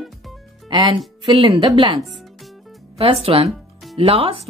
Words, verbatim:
and fill in the blanks. First one, last